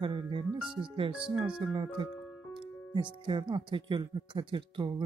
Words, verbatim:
karelerini sizler için hazırladık. Neslihan Atagül ve Kadir Doğulu